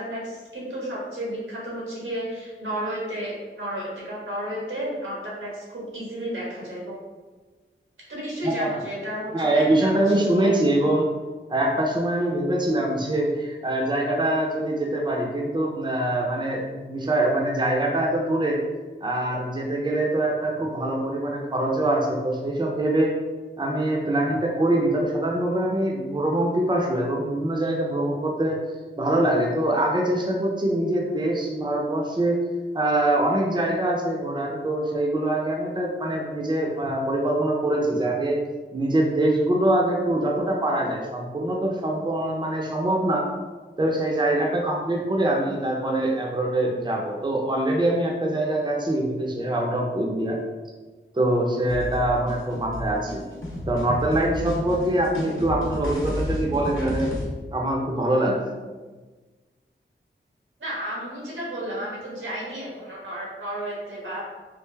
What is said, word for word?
Netherlands কিন্তু সবচেয়ে বিখ্যাত হচ্ছে গিয়ে নরওয়েতে নরওয়েতে কারণ নরওয়েতে নর্দার্ন লাইটস খুব ইজিলি দেখা যায় এবং তুমি নিশ্চয়ই জানো যে এটা হচ্ছে হ্যাঁ এই গিয়ে বিষয়টা আমি শুনেছি এবং একটা সময় আমি ভেবেছিলাম যে আহ, জায়গাটা যদি যেতে পারি কিন্তু আহ, মানে বিষয় মানে জায়গাটা এত দূরে আর যেতে গেলে তো একটা খুব ভালো পরিমাণে খরচও আছে, তো সেই সব ভেবে আমি প্ল্যানিংটা করিনি। তবে সাধারণভাবে আমি ভ্রমণ পিপাসু এবং বিভিন্ন জায়গায় ভ্রমণ করতে ভালো লাগে। তো আগে চেষ্টা করছি নিজের দেশ ভারতবর্ষে আহ অনেক জায়গা আছে ঘোরার, তো সেইগুলো আগে আমি একটা মানে নিজে আহ, পরিকল্পনা করেছি যে আগে নিজের দেশগুলো আগে একটু যতটা পারা যায়, সম্পূর্ণ তো সম্প- মানে সম্ভব না, তো সেই জায়গাটা কমপ্লিট করে আমি তারপরে অ্যাব্রোডে যাব। তো অলরেডি আমি একটা জায়গা গেছি বিদেশে, আউট অফ ইন্ডিয়া, তো সেটা আমার একটু মাথায় আছে। তো নর্দার্ন লাইট সম্পর্কে আপনি একটু আপনার অভিজ্ঞতা যদি বলেন তাহলে আমার খুব ভালো লাগবে। না, আমি যেটা বললাম আমি তো যাইনি এখনো নর- নরওয়েতে বা